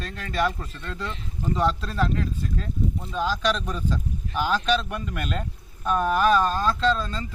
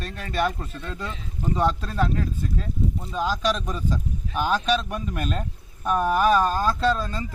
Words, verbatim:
ಶೇಂಗಾ ಹಿಂಡಿ ಹಾಲು ಕುಡಿಸಿದ್ರೆ ಇದು ಒಂದು ಹತ್ತರಿಂದ ಹನ್ನೆರಡು ದಿವಸಕ್ಕೆ ಒಂದು ಆಕಾರಕ್ಕೆ ಬರುತ್ತೆ ಸರ್. ಆ ಆಕಾರಕ್ಕೆ ಬಂದ ಮೇಲೆ ಆ ಆಕಾರ ನಂತರ